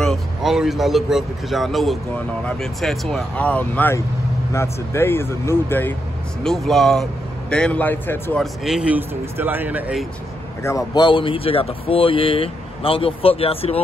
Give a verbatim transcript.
Only reason I look rough because y'all know what's going on. I've been tattooing all night. Now today is a new day. It's a new vlog. Day in the life tattoo artist in Houston. We still out here in the H. I got my boy with me. He just got the full year. I don't give a fuck. Y'all see the room.